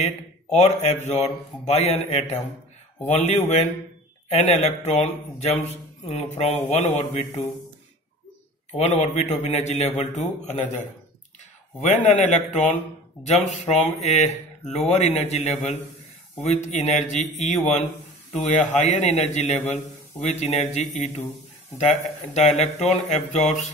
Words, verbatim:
or absorbed by an atom only when an electron jumps from one orbit to one orbit of energy level to another. When an electron jumps from a lower energy level with energy E one to a higher energy level with energy E two, the, the electron absorbs